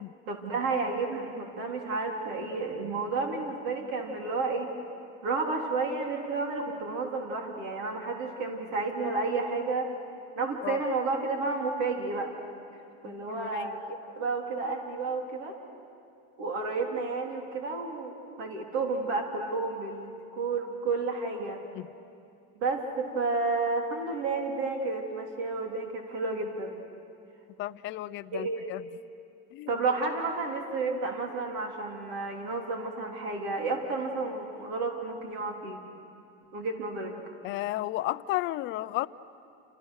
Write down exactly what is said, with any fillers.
طب ده هيعجبها؟ طب ده مش عارفة ايه. الموضوع بالنسبة لي كان اللي هو ايه، رهبة شوية. غير كده انا اللي كنت بنظم لوحدي، يعني انا محدش كان بيساعدني ولا اي حاجة. انا كنت سايبة الموضوع كده فاهم، مفاجئ بقى. اللي هو يعني جبت بقى وكده اهلي بقى وكده وقرايبنا يعني وكده، وفاجئتهم بقى كلهم بالديكور بكل حاجة. بس فالحمد لله يعني الدنيا كانت ماشية والدنيا كانت حلوة جدا. طب حلو جدا بجد. طب لو حد مثلا لسه يبدأ مثلا عشان ينظم مثلا حاجة، ايه أكتر مثلا غلط ممكن يقع فيه من وجهة نظرك؟ آه هو اكتر غلط